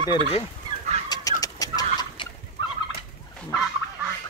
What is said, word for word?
இருக்கு.